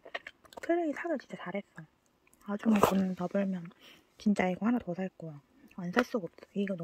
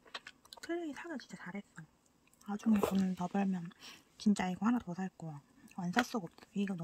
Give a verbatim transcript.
클레이 사길 진짜 잘했어. 나중에 돈 더 벌면 진짜 이거 하나 더 살 거야. 안 살 수가 없어. 이거 너무